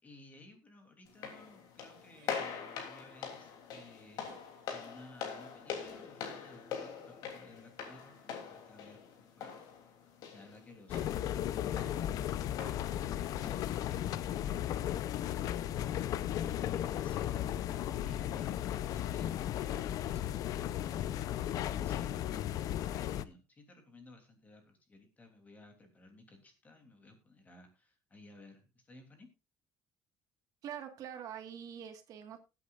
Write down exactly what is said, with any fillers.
Y de ahí, bueno, ahorita creo que voy a ver este, una, una película, una peli de Black Mirror, para ver, pues, la verdad que los... Sí te recomiendo bastante verlos. Y ahorita me voy a preparar mi canchita y me voy a poner a, ahí a ver. ¿Está bien, Fanny? Claro, claro, ahí este, en